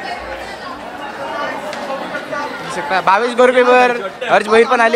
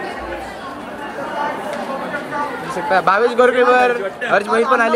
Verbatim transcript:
भावेश गोरगेवर हर्ष भैर पण आले.